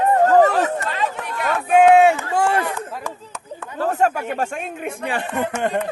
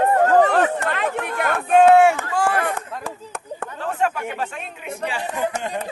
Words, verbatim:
Okay, boss. Ano sa pagbasa English niya?